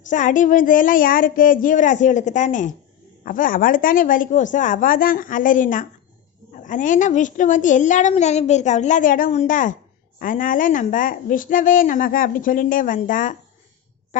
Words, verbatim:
So அடி விழுந்ததெல்லாம் யாருக்கு? ஜீவராசிகளுக்கு தானே. அப்போ அவளுக்கு தானே வலிக்கும். ஸோ அவள் தான் அலறினா. ஏன்னா விஷ்ணு வந்து எல்லா இடமும் நிரம்பியிருக்கா, இல்லாத இடம் உண்டா? அதனால் நம்ம விஷ்ணவே நமக அப்படி சொல்லிகிட்டே வந்தால்